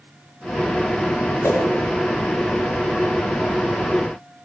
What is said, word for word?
(no speech)